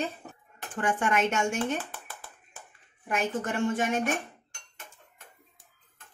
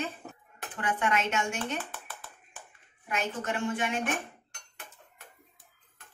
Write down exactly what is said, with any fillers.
थोड़ा सा राई डाल देंगे। राई को गर्म हो जाने दें।